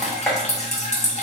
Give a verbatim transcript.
(no speech)